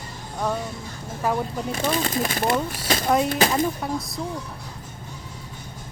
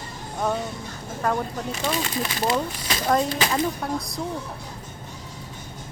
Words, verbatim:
um, ang tawag pa nito, meatballs, ay ano, pang soup.